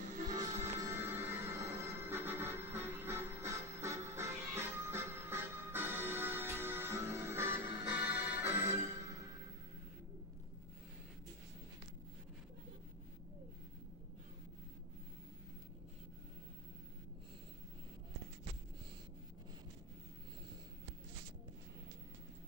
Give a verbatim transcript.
(no speech)